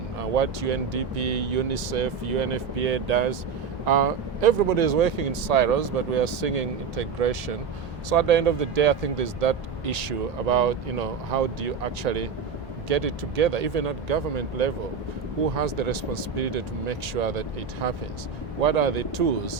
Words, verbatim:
uh, what U N D P, UNICEF, U N F P A does. Uh, everybody is working in silos, but we are singing integration. So at the end of the day, I think there's that issue about, you know, how do you actually get it together, even at government level? Who has the responsibility to make sure that it happens? What are the tools